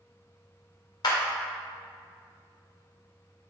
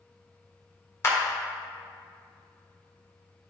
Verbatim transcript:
(no speech)